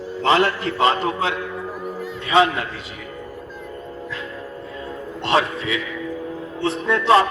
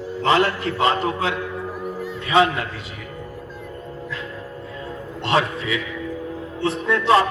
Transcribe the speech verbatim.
बालक की बातों पर ध्यान न दीजिए। और फिर उसने तो